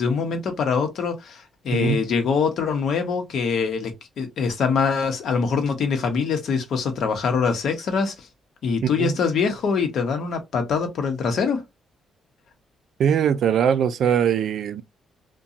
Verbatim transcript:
de un momento para otro Ujú. eh, llegó otro nuevo que le- eh, está más, a lo mejor no tiene familia, está dispuesto a trabajar horas extras y tú ya Ujú. estás viejo y te dan una patada por el trasero. Sí, literal, o sea, y